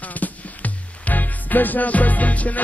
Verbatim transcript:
Special question.